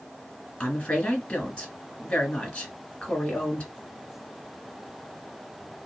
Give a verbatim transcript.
I'm afraid I don't very much, Corey owned.